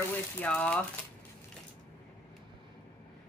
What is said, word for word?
with y'all.